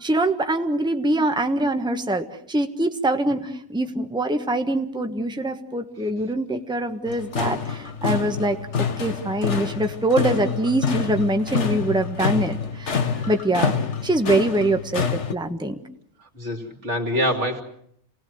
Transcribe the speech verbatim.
She don't angry be on, angry on herself. She keeps doubting on, if what if I didn't put, you should have put, you didn't take care of this, that. I was like, okay, fine, you should have told us, at least you should have mentioned, we would have done it. But yeah, she's very very obsessed with planting. Obsessed with planting. Yeah, my